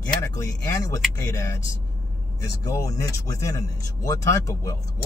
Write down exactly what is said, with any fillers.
organically and with paid ads is go niche within a niche. What type of wealth?